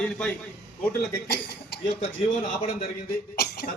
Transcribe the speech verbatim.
దీనిపై కోర్టులకు ఎక్కి ఈ యొక్క జీవోను ఆపడం జరిగింది.